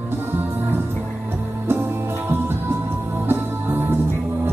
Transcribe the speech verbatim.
(no speech)